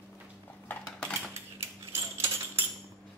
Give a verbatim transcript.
(no speech)